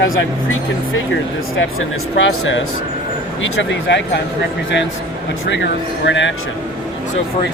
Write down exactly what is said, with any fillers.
As I've pre-configured the steps in this process, each of these icons represents a trigger or an action. So for